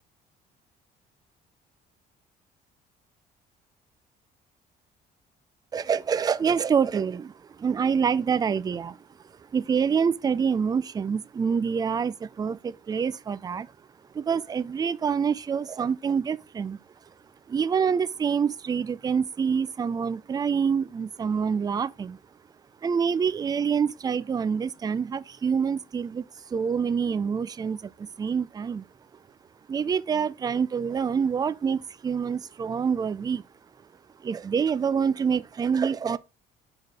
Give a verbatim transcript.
Yes, totally. And I like that idea. If aliens study emotions, India is a perfect place for that because every corner shows something different. Even on the same street, you can see someone crying and someone laughing. And maybe aliens try to understand how humans deal with so many emotions at the same time. Maybe they are trying to learn what makes humans strong or weak. If they ever want to make friendly